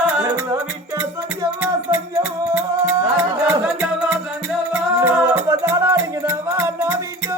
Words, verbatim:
సంజవా సంజవా సంజవా నా బిడ్డ